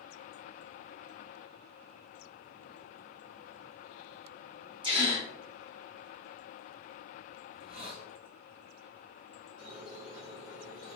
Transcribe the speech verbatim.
(no speech)